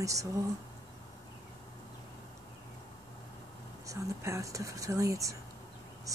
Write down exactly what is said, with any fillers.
My soul is on the path to fulfilling its